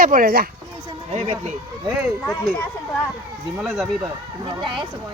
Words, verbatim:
পৰে যা এই পেটলি এই পেটলি জিমলৈ যাবি তই